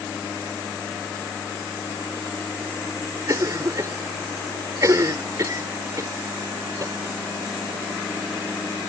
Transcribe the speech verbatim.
(no speech)